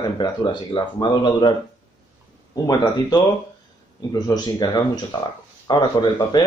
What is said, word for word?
temperatura, así que la fumada os va a durar un buen ratito, incluso sin cargar mucho tabaco. Ahora con el papel